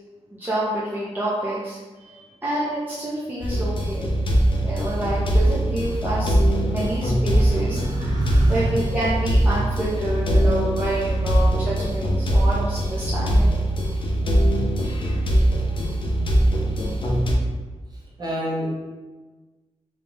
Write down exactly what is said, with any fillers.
jump between topics, and it still feels okay. You know, life doesn't give us many spaces where we can be unfiltered without worrying about judgments or misunderstanding. And